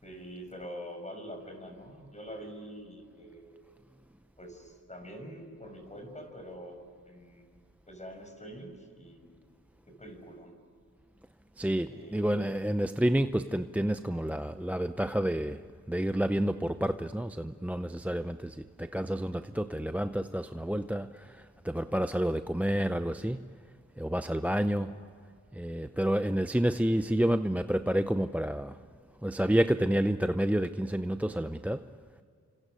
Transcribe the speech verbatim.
Sí, pero vale la pena, ¿no? Yo la vi, eh, pues también por mi cuenta, pero en, pues ya en streaming y qué película. Sí, digo, en, en streaming pues te- tienes como la, la ventaja de, de irla viendo por partes, ¿no? O sea, no necesariamente si te cansas un ratito, te levantas, das una vuelta, te preparas algo de comer, algo así, eh, o vas al baño. Eh, pero en el cine sí, sí yo me, me preparé como para, pues sabía que tenía el intermedio de quince minutos a la mitad